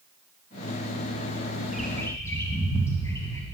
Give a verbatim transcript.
(no speech)